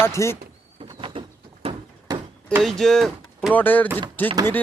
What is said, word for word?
ঠিক এই যে প্লটের ঠিক মিডিল